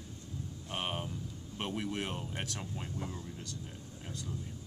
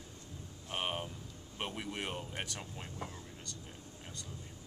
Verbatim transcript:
Um, but we will, at some point, we will revisit that. Absolutely.